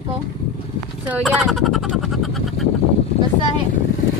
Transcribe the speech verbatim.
ko. So yan. Basta